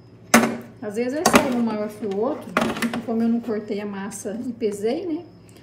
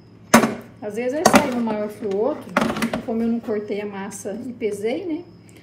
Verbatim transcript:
Às vezes vai sair um maior que o outro, como eu não cortei a massa e pesei, né?